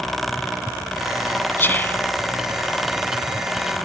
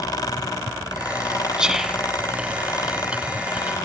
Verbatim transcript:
Check.